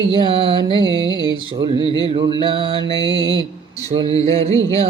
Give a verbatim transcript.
யானை சொல்லிலுள்ளானை சொல்லறியா